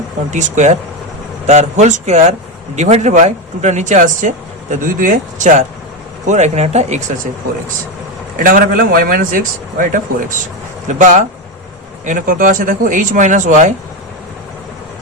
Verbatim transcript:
কারণ টি স্কোয়ার, তার whole square divided by টুটা নিচে আসছে, তা দুই দুয়ে চার, ফোর, এখানে একটা এক্স আছে ফোর এক্স, এটা আমরা পেলাম ওয়াই মাইনাস এক্স বা এটা ফোর এক্স। বা এখানে কত আছে দেখো, এইচ মাইনাস ওয়াই